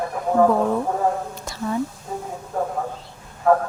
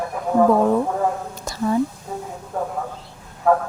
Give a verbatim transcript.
বড় থান